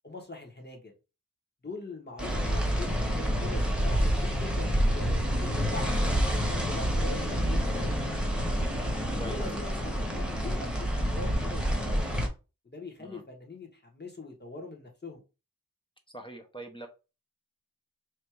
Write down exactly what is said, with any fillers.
ومسرح الهناجر، دول معروفين جدًا، مشهورين جدًا في الدول العربية وهو في أصلًا بيبقى في حوار بينهم وبين بعض، وده بيخلّي إمم. الفنانين يتحمسوا ويطوّروا من نفسهم. صحيح، طيب ل